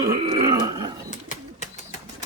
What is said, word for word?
(no speech)